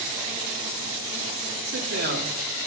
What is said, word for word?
Sit down.